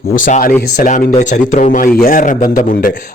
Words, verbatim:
മൂസ അലൈഹിസ്സലാമിന്റെ ചരിത്രവുമായി ഏറെ ബന്ധമുണ്ട്.